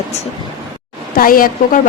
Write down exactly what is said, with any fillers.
যাচ্ছে। তাই এক প্রকার